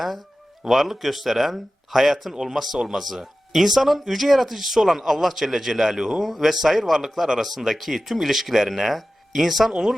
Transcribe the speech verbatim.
varlık gösteren hayatın olmazsa olmazı. İnsanın yüce yaratıcısı olan Allah Celle Celaluhu ve sair varlıklar arasındaki tüm ilişkilerine insan onur